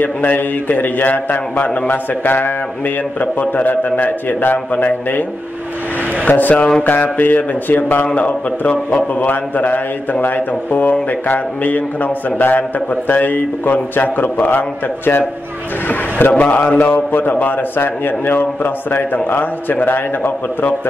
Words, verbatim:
Tiếp này kể ra tăng bạn Namaskar miền Praputtharatana chia đam và này ní cả sông cà phê bên chia băng là ốp trục ốp văn từ đây từng lại từng buông để cả miền không sẵn đàn tập vật tây con chặt cột băng tập chết rồi bao lâu bút thợ bà đã sát nhận nhôm prosray từng ó chừng đây là ốp trục